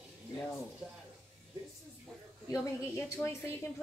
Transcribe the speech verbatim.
No. You want me to get your toy so you can play?